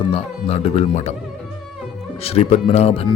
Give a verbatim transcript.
എന്ന നടുവിൽ മഠം. ശ്രീ പത്മനാഭൻ